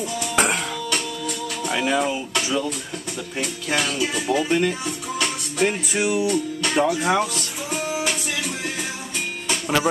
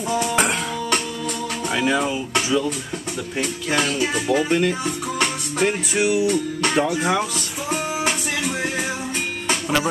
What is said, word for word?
I now drilled the paint can with the bulb in it into doghouse.